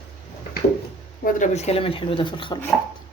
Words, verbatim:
واضرب الكلام الحلو ده في الخلاط.